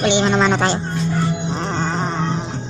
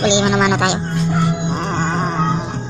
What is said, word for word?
Uli, mano-mano tayo.